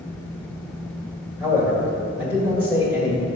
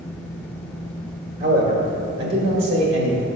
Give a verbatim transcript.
However, I did not say anything